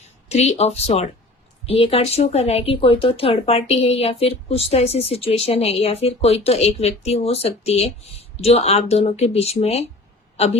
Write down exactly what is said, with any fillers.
three of sword, ये card show कर रहा है कि कोई तो थर्ड पार्टी है या फिर कुछ तो ऐसी सिचुएशन है या फिर कोई तो एक व्यक्ति हो सकती है जो आप दोनों के बीच में अभी